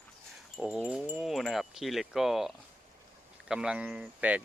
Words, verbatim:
โอ้นะครับขี้เหล็กก็กำลังแตก